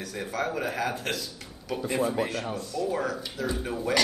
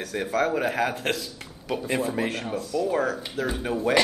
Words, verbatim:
If I would have had this information before, there's no way